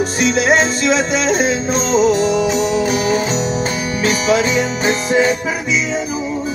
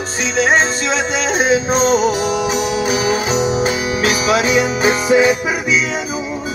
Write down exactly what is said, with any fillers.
silencio eterno. Mis parientes se perdieron.